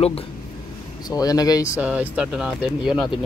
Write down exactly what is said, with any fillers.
Log. So ayan na guys, uh, start na natin. Iyon natin